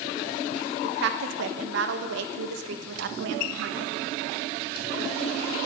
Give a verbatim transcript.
He cracked his whip and rattled away through the streets without a glance behind.